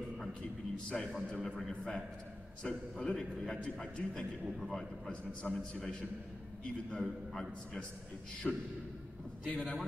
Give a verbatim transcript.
I'm keeping you safe, I'm delivering effect. So politically, I do, I do think it will provide the president some insulation, even though I would suggest it shouldn't. David, I want